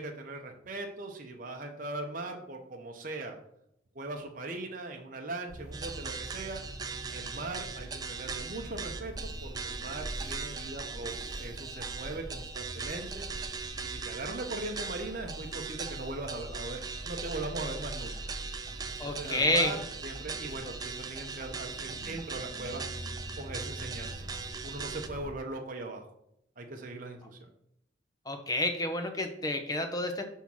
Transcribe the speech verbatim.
que tener respeto, si vas a entrar al mar, por como sea, cueva submarina, en una lancha, en un bote, lo que sea, el mar hay que tenerle mucho respeto porque el mar tiene vida propia, eso se mueve constantemente y si te agarra una corriente marina es muy posible que no vuelvas a ver, a ver no te volvamos a ver más nunca. Ok. Mar, siempre, y bueno, siempre tienen que entrar dentro de la cueva con esa enseñanza. Uno no se puede volver loco ahí abajo, hay que seguir las instrucciones. Ok, qué bueno que te queda todo este